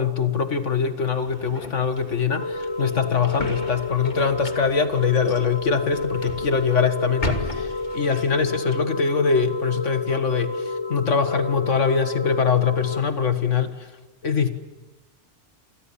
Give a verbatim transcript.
en tu propio proyecto, en algo que te gusta, en algo que te llena, no estás trabajando, estás, porque tú te levantas cada día con la idea de, vale, quiero hacer esto porque quiero llegar a esta meta. Y al final es eso, es lo que te digo de, por eso te decía lo de no trabajar como toda la vida siempre para otra persona, porque al final es difícil.